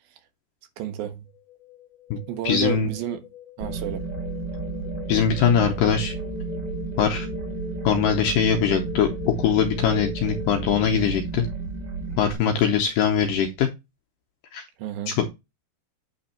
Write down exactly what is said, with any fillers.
Sıkıntı. Bu arada Bizim bizim... Ha, söyle. bizim bir tane arkadaş var. Normalde şey yapacaktı. Okulda bir tane etkinlik vardı. Ona gidecekti. Parfüm atölyesi falan verecekti. Hı hı. Çok